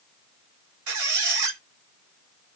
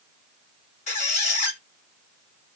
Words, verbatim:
(no speech)